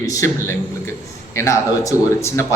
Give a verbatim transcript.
விஷயம் இல்லை உங்களுக்கு. ஏன்னா அதை வச்சு ஒரு சின்ன